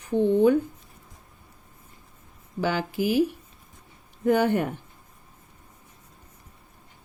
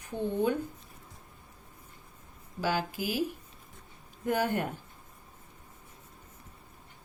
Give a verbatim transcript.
ફૂલ બાકી રહ્યા.